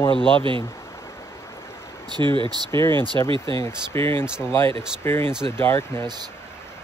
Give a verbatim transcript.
more loving, to experience everything, experience the light, experience the darkness,